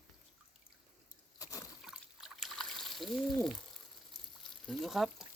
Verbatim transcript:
โอ้ถึงอยู่ครับ